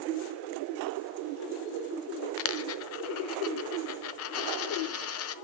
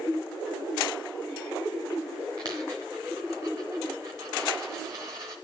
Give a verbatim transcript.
(no speech)